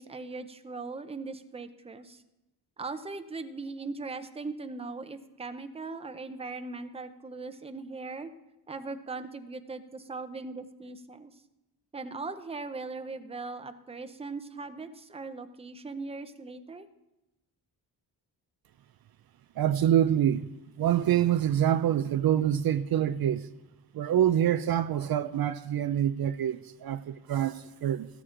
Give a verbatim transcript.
a huge role in these breakthroughs. Also, it would be interesting to know if chemical or environmental clues in hair ever contributed to solving diseases. Can old hair really reveal a person's habits or location years later? Absolutely. One famous example is the Golden State Killer case, where old hair samples helped match D N A decades after the crimes occurred.